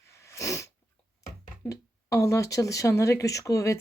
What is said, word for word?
Allah çalışanlara güç kuvvet